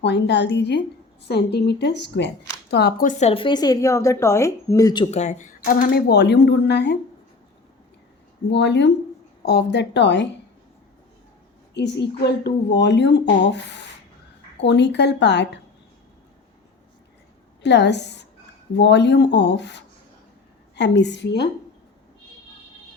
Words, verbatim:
Point डाल दीजिए centimetre square. तो आपको surface area of the toy मिल चुका है। अब हमें वॉल्यूम ढूंढना है। Volume of the toy is equal to volume of conical part plus volume of hemisphere